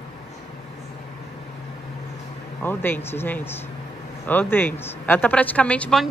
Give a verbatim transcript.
Olha o dente, gente. Olha o dente. Ela tá praticamente banguela.